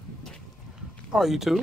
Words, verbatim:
Are you too?